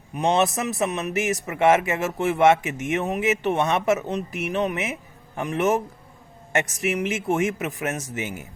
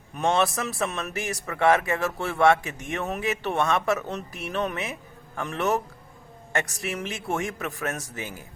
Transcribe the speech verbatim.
मौसम संबंधी इस प्रकार के अगर कोई वाक्य दिए होंगे तो वहाँ पर उन तीनों में हम लोग एक्सट्रीमली को ही प्रेफरेंस देंगे।